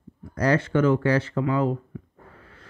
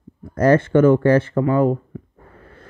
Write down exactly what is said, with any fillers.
ऐश करो, कैश कमाओ।